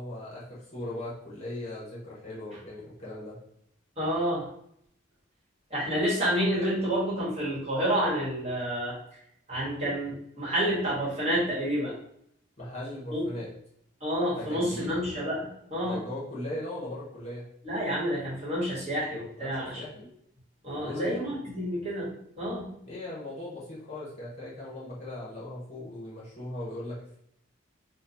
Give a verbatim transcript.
هو آخر صورة بقى الكلية، ذكرى حلوة والكلام ده. اه، احنا لسه عاملين ايفنت برضه كان في القاهره عن ال عن كان محل بتاع برفانات تقريبا. محل برفانات. اه، ده في كان نص فين؟ الممشى بقى. ده اه. جوه الكلية ده ولا بره الكلية؟ لا يا عم، ده كان في ممشى سياحي وبتاع ممشى عشان. سياحي؟ اه، حلو زي ده. ماركتنج كده. اه. ايه الموضوع بسيط خالص، كده هتلاقي كام لمبة كده علقوها فوق ويمشوها ويقول لك